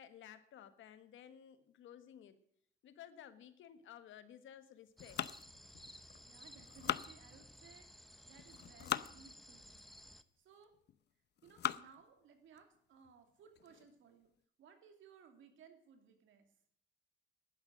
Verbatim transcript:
laptop and then closing it because the weekend uh, deserves respect. Yeah, definitely. I would say that is very deep thinking. So, you know, now let me ask uh, food questions for you. What is your weekend food weakness?